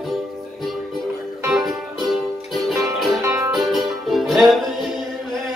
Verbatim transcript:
Heaven